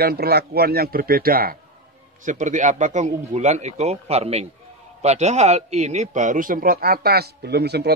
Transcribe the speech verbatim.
dan perlakuan yang berbeda. Seperti apa keunggulan eco farming. Padahal ini baru semprot atas, belum semprot